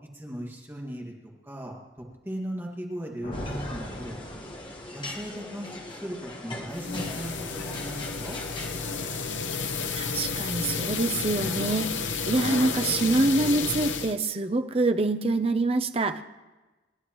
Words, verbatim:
いつも一緒にいるとか、特定の鳴き声で呼び出すなど、野生で観察するときに大事なポイントがありますよ。確かにそうですよね。いやー、なんかシマウマについてすごく勉強になりました。